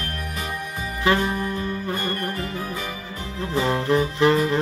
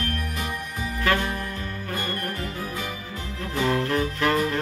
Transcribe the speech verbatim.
(no speech)